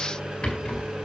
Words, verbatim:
(no speech)